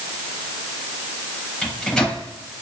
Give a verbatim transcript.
(no speech)